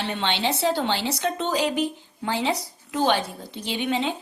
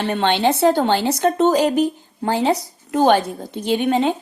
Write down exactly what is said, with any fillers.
में माइनस है तो माइनस का to A B minus two आ जाएगा, तो ये भी मैंने